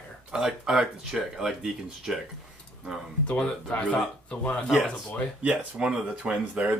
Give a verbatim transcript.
I like I like the chick. I like Deacon's chick. Um, the one that the I really, thought the one I thought yes, was a boy. Yes, one of the twins there.